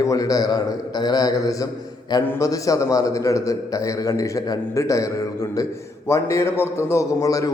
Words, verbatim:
അടിപൊളി ടയറാണ്. ടയർ ഏകദേശം എൺപത് ശതമാനത്തിൻ്റെ അടുത്ത് ടയർ കണ്ടീഷൻ രണ്ട് ടയറുകൾക്കുണ്ട്. വണ്ടിയുടെ പുറത്ത് നോക്കുമ്പോൾ ഒരു